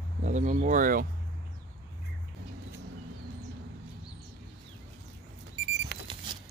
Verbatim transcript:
Another memorial.